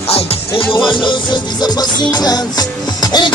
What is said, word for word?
I, anyone knows that it's a passing glance.